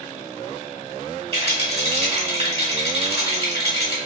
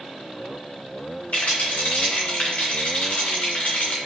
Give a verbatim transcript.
(no speech)